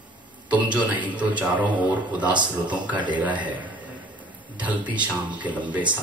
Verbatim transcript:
तुम जो नहीं तो चारों ओर उदास रुतों का डेरा है, ढलती शाम के लंबे